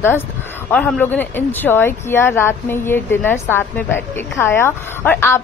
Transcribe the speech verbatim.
जबरदस्त और हम लोगों ने एंजॉय किया। रात में ये डिनर साथ में बैठ के खाया और आप